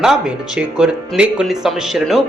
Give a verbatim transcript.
నా మేలు చేకూరుతుంది. కొన్ని సమస్యలను